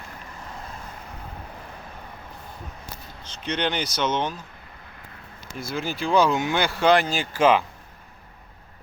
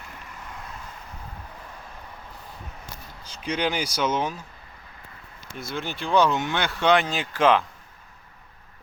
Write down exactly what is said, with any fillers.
Шкіряний салон. І зверніть увагу, механіка.